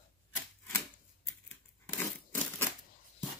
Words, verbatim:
(no speech)